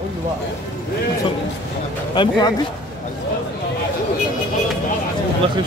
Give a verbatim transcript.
Ay, mukha agad.